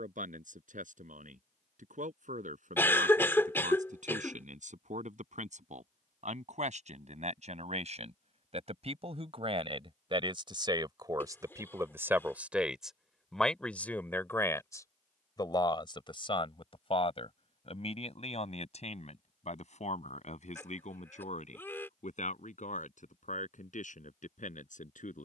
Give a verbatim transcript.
abundance of testimony. To quote further from the articles of the Constitution in support of the principle, unquestioned in that generation, that the people who granted, that is to say, of course, the people of the several states, might resume their grants, the laws of the Son with the Father, immediately on the attainment by the former of his legal majority, without regard to the prior condition of dependence and tutelage.